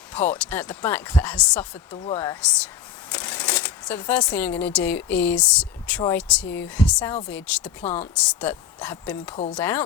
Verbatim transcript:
pot at the back that has suffered the worst. So the first thing I'm going to do is try to salvage the plants that have been pulled out.